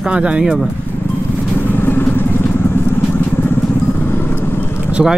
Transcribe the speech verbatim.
कहाँ जाएंगे अब?